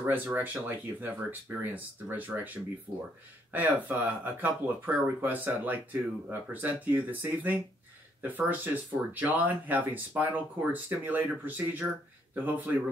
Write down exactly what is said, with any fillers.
resurrection like you've never experienced the resurrection before. I have uh, a couple of prayer requests I'd like to uh, present to you this evening. The first is for John having spinal cord stimulator procedure to hopefully